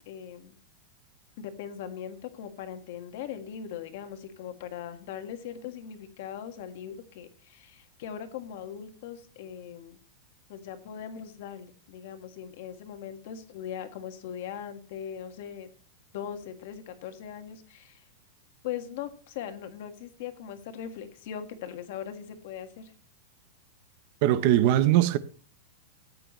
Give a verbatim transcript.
eh, de pensamiento como para entender el libro, digamos, y como para darle ciertos significados al libro que, que ahora como adultos eh, pues ya podemos darle, digamos, y en ese momento estudia, como estudiante, no sé, doce trece catorce años, pues no, o sea, no, no existía como esta reflexión que tal vez ahora sí se puede hacer. Pero que igual nos